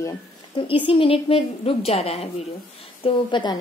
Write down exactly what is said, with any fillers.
तो इसी मिनट में रुक जा रहा है वीडियो, तो पता नहीं।